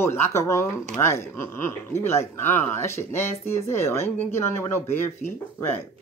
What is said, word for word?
locker room, right? Mm-mm. You be like, nah, that shit nasty as hell. I ain't gonna get on there with no bare feet, right?